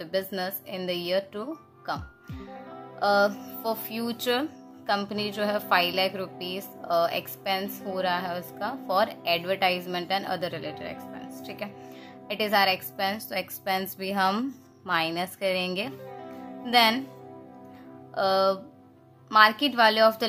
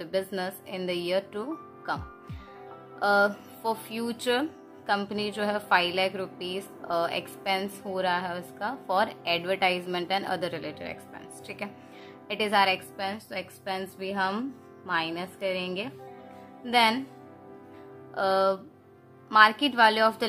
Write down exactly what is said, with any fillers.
business in the year to come. Uh, for future company जो है five lakh rupees expense हो रहा है उसका for advertisement and other related expense. ठीक है, इट इज़ आर एक्सपेंस, तो एक्सपेंस भी हम माइनस करेंगे. Then market value of the